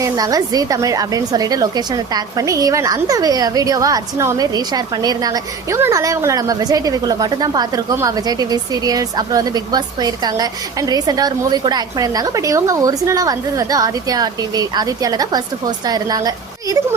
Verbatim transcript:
இருந்தாங்க ஜீ தமிழ் அப்படின்னு சொல்லிட்டு லொகேஷனை டேக் பண்ணி ஈவன் அந்த வீடியோவை அர்ச்சனாவுமே ரீஷேர் பண்ணியிருந்தாங்க. இவ்வளோ நாளே அவங்கள நம்ம விஜய் டிவிக்குள்ள மட்டும் தான் பார்த்துருக்கோம். விஜய் டிவி சீரியல்ஸ் அப்புறம் வந்து பிக் பாஸ் போயிருக்காங்க அண்ட் ரீசெண்டாக ஒரு மூவி கூட ஆக்ட் பண்ணியிருந்தாங்க. பட் இவங்க ஒரிஜினலாக வந்தது வந்து ஆதித்யா டிவி ஆதித்யால தான் ஃபர்ஸ்ட் ஹோஸ்டா இருந்தாங்க. இதுக்கு